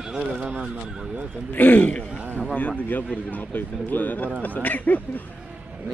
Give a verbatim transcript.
gap இருக்கு மாப்பிள்ளை